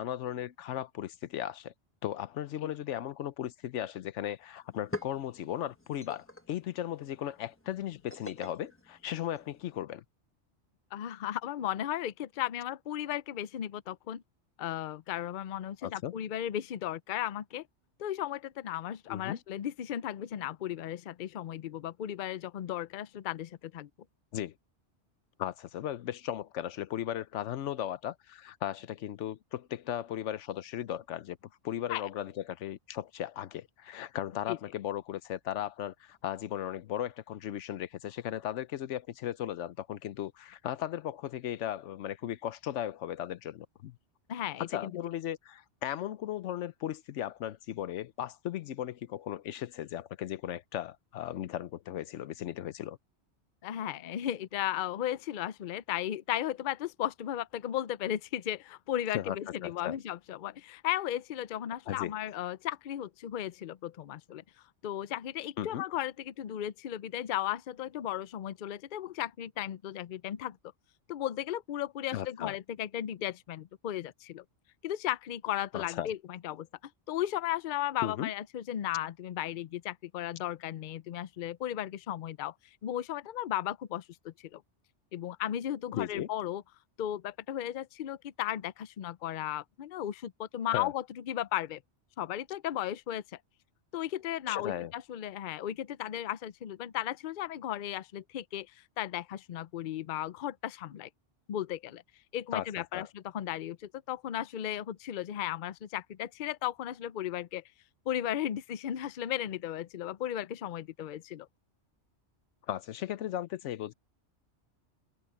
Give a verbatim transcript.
নানা ধরনের খারাপ পরিস্থিতি আসে। তো আপনার জি। জীবনে যদি এমন কোনো পরিস্থিতি আসে যেখানে আপনার কর্মজীবন আর পরিবার এই দুই টার মধ্যে যেকোনো একটা জিনিস বেছে নিতে হবে, সে সময় আপনি কি করবেন? আহ আমার মনে হয় ওই ক্ষেত্রে আমি আমার পরিবারকে বেছে নিব তখন। আ কারণ আমার মনে হচ্ছে যে আচ্ছা। পরিবারের বেশি দরকার আমাকে। তো ওই সময়টাতে না আমার হু, আমার হু। আসলে ডিসিশন থাকবে যে না পরিবারের সাথেই সময় দিব বা পরিবারের যখন দরকার আসলে তাদের সাথে থাকব। জি। আচ্ছা, আচ্ছা। বা বেশ চমৎকার। আসলে পরিবারের প্রাধান্য দেওয়াটা আ সেটা কিন্তু প্রত্যেকটা পরিবারের সদস্যেরই দরকার যে প পরিবারের হ্যাঁ, অগ্রাধিকারটাই সবচেয়ে আগে। কারণ তারা জি, জি। আপনাকে বড় করেছে, তারা আপনার আ জীবনের অনেক বড় একটা কন্ট্রিবিউশন রেখেছে। সেখানে তাদেরকে যদি আপনি ছেড়ে চলে যান তখন কিন্তু আ তাদের পক্ষ থেকে এটা আ মানে খুবই কষ্টদায়ক হবে তাদের জন্য। হ্যাঁ, এটা আচ্ছা, কিন্তু ধরুন ঠিক। এই যে এমন কোন ধরনের পরিস্থিতি আপনার জীবনে, বাস্তবিক জীবনে কি কখনো এসেছে যে আপনাকে যেকোনো একটা আ নির্ধারণ করতে হয়েছিল, বেছে নিতে হয়েছিল? হ্যাঁ, এটা আ হয়েছিল আসলে। তাই তাই হয়তোবা এত স্পষ্টভাবে আপনাকে বলতে পেরেছি যে পরিবারকে আচ্ছা, বেছে আচ্ছা, নিব আচ্ছা। আমি সবসময়। হ্যাঁ, হয়েছিল যখন আ আসলে জি। আমার আ চাকরি হচ্ছে হয়েছিল প্রথম আসলে। তো চাকরিটা হু, একটু হু। আমার ঘরের থেকে একটু দূরে ছিল বিধায় যাওয়া আসা তো একটা বড় সময় চলে যেত এবং চাকরির টাইম তো চাকরির টাইম থাকতো। তো বলতে গেলে পুরোপুরি আসলে আচ্ছা, ঘরের থেকে একটা ডিট্যাচমেন্ট হয়ে যাচ্ছিল। কিন্তু চাকরি করা তো আচ্ছা। লাগবে এরকম একটা অবস্থা। তো ওই সময় আসলে আমার হু, হু। বাবা-মায়ের আছে যে, "না, তুমি বাইরে গিয়ে চাকরি করার দরকার নেই। তুমি আসলে পরিবারকে সময় দাও।" এবং ওই সময়টা আমার বাবা খুব অসুস্থ ছিল। এবং আমি যেহেতু জি, জি। ঘরের বড়, তো ব্যাপারটা হয়ে যাচ্ছিল কি তার দেখাশোনা করা, হয় না? ওষুধপত্র মাও হ্যাঁ, কতটুকুই বা পারবে। সবারই তো একটা বয়স হয়েছে। তো ওই ক্ষেত্রে না, ওই সেটাই। ক্ষেত্রে আসলে হ্যাঁ, ওই ক্ষেত্রে তাদের আশা ছিল মানে তারা ছিল যে আমি ঘরে আসলে থেকে তার দেখাশোনা করি বা ঘরটা সামলাই বলতে গেলে। এরকম একটা আচ্ছা, ব্যাপার আচ্ছা। আসলে তখন দাঁড়িয়ে উঠছে। তো তখন আসলে হচ্ছিল যে হ্যাঁ, আমার আসলে চাকরিটা ছেড়ে তখন আসলে পরিবারকে পরিবারের ডিসিশন আসলে মেনে নিতে হয়েছিল বা পরিবারকে সময় দিতে হয়েছিল। আচ্ছা, সেক্ষেত্রে জানতে চাইবো